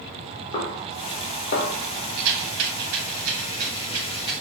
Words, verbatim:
(no speech)